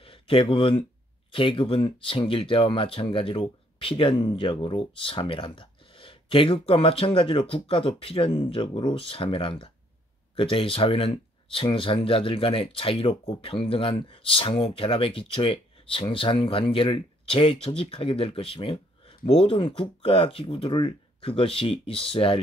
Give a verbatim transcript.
계급은, 계급은 생길 때와 마찬가지로 필연적으로 사멸한다. 계급과 마찬가지로 국가도 필연적으로 사멸한다. 그때의 사회는 생산자들 간의 자유롭고 평등한 상호 결합의 기초에 생산관계를 재조직하게 될 것이며 모든 국가기구들을 그것이 있어야 할